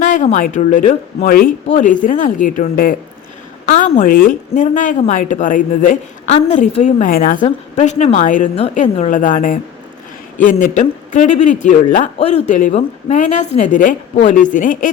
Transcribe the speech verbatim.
നിർണായകമായിട്ടുള്ളൊരു മൊഴി പോലീസിന് നൽകിയിട്ടുണ്ട്. ആ മൊഴിയിൽ നിർണായകമായിട്ട് പറയുന്നത് അന്ന് റിഫയും മെഹനാസും പ്രശ്നമായിരുന്നു എന്നുള്ളതാണ്. എന്നിട്ടും ക്രെഡിബിലിറ്റിയുള്ള ഒരു തെളിവും മെഹനാസിനെതിരെ പോലീസിന്